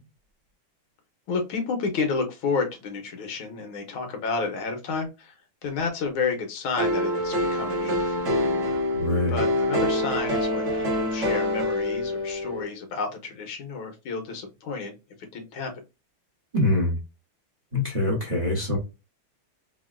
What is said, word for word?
Well, if people begin to look forward to the new tradition and they talk about it ahead of time, then that's a very good sign that it's becoming meaningful. Right. But another sign is when people share memories or stories about the tradition or feel disappointed if it didn't happen. Hmm. Okay, okay. So